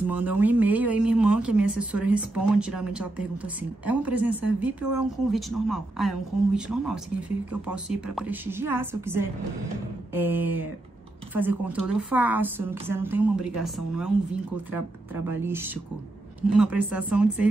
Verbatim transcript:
Manda um e-mail, aí minha irmã, que é minha assessora, responde. Geralmente ela pergunta assim, é uma presença V I P ou é um convite normal? Ah, é um convite normal, significa que eu posso ir pra prestigiar, se eu quiser é, fazer conteúdo eu faço, se eu não quiser não tem uma obrigação, não é um vínculo tra trabalhístico, uma prestação de serviço.